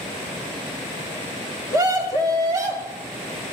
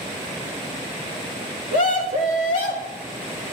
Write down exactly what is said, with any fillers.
(no speech)